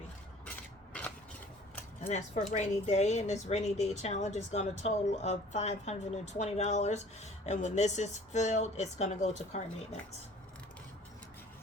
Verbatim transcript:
And that's for rainy day. And this rainy day challenge is going to total of five hundred twenty dollars. And when this is filled, it's going to go to car maintenance.